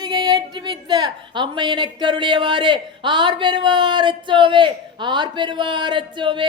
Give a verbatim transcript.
ஏற்றுவித்த அம்மை எனக்கருளியவாறு ஆர் பெறுவார் அச்சோவே ஆர் பெறுவார் அச்சோவே.